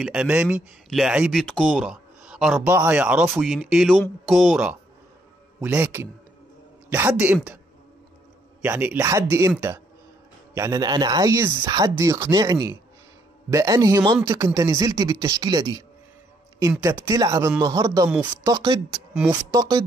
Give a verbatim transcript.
الأمامي لاعيبة كورة، أربعة يعرفوا ينقلوا كورة. ولكن لحد إمتى؟ يعني لحد إمتى؟ يعني أنا أنا عايز حد يقنعني بأنهي منطق أنت نزلت بالتشكيلة دي. أنت بتلعب النهاردة مفتقد مفتقد